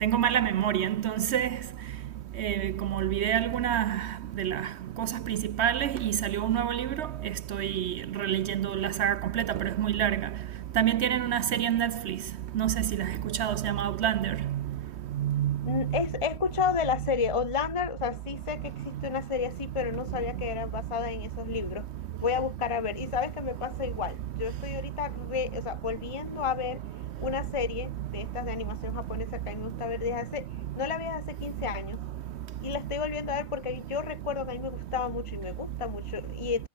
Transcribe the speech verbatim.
tengo mala memoria, entonces eh, como olvidé algunas de las cosas principales y salió un nuevo libro, estoy releyendo la saga completa, pero es muy larga. También tienen una serie en Netflix, no sé si la has escuchado, se llama Outlander. He, he escuchado de la serie Outlander, o sea, sí sé que existe una serie así, pero no sabía que era basada en esos libros. Voy a buscar a ver, y sabes que me pasa igual. Yo estoy ahorita re, o sea, volviendo a ver una serie de estas de animación japonesa que a mí me gusta ver desde hace, no la vi desde hace quince años, y la estoy volviendo a ver porque yo recuerdo que a mí me gustaba mucho y me gusta mucho, y